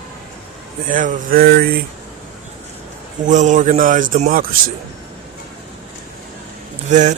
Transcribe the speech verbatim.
They have a very well-organized democracy that